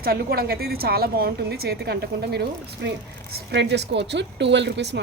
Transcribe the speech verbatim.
చల్లుకోవడానికి అయితే ఇది చాలా బాగుంటుంది, చేతికి అంటకుండా మీరు స్ప్రెడ్ చేసుకోవచ్చు. Twelve rupees